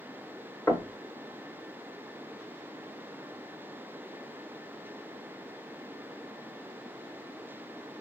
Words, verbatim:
(no speech)